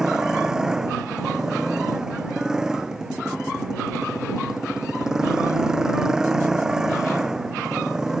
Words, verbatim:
(no speech)